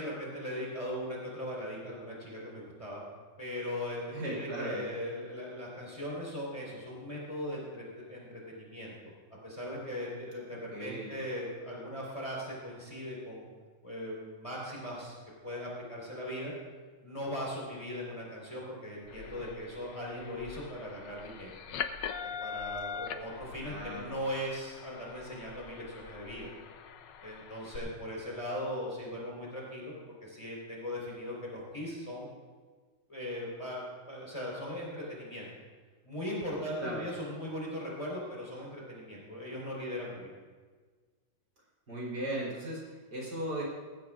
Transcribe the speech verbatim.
De repente le he dedicado una que otra baladita a una chica que me gustaba, pero entiende Claro. que la- las canciones son eso, son un método de entre- de entretenimiento, a pesar de que de, de Okey. repente alguna frase coincide con eh, máximas que pueden aplicarse a la vida, no baso mi vida en una canción porque entiendo de que eso alguien lo hizo para ganar dinero o para o con otros fines que Ah, no es andarme enseñando mis lecciones de vida. Entonces, por ese lado, sí duermo muy tranquilo, porque sí tengo definido que los Kiss son, eh, pa- pa- o sea, son entretenimiento. Muy importante en mi vida, claro. son muy bonitos recuerdos, pero son entretenimiento. Ellos no lideran mi vida. Muy bien. Entonces, eso